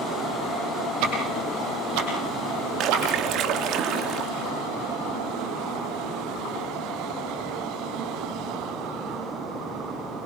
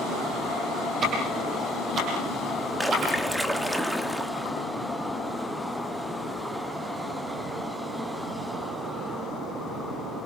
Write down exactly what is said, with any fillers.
(no speech)